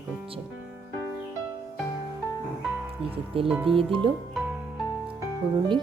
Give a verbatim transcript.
করছে। এই যে তেলে দিয়ে দিল ফুরুলি।